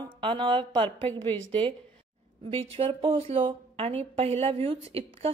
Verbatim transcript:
on our perfect beach day बीचवर पोहोचलो आणि पहिला व्ह्यूच इतका